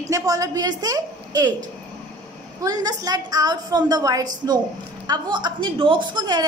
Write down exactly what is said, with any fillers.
कितने polar bears थे? Eight. Pull the slayed out from the white snow. अब वो अपने डॉग्स को कह रहे